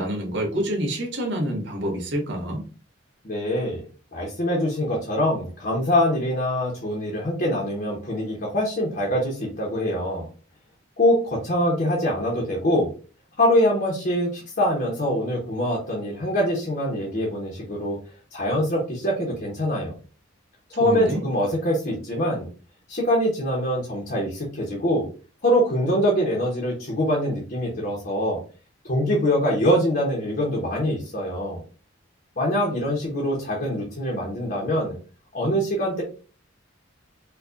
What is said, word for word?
나누는 걸 꾸준히 실천하는 방법이 있을까? 네, 말씀해 주신 것처럼 감사한 일이나 좋은 일을 함께 나누면 분위기가 훨씬 밝아질 수 있다고 해요. 꼭 거창하게 하지 않아도 되고, 하루에 한 번씩 식사하면서 오늘 고마웠던 일 한 가지씩만 얘기해 보는 식으로 자연스럽게 시작해도 괜찮아요. 처음엔 좋은데? 조금 어색할 수 있지만, 시간이 지나면 점차 익숙해지고 서로 긍정적인 에너지를 주고받는 느낌이 들어서 동기부여가 이어진다는 의견도 많이 있어요. 만약 이런 식으로 작은 루틴을 만든다면 어느 시간대